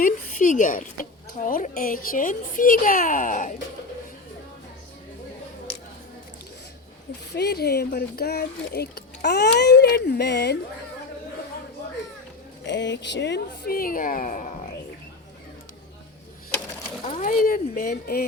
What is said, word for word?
Figure. Thor action figure. फिर है हमारे गांव में एक iron man action figure. Iron man